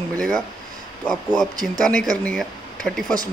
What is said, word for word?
मिलेगा, तो आपको अब चिंता नहीं करनी है। Thirty first